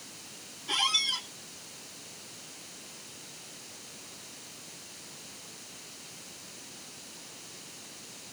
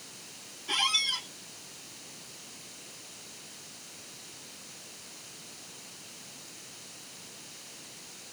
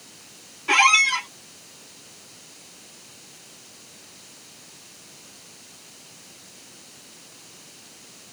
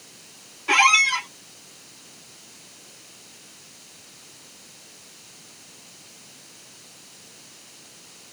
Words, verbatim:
(no speech)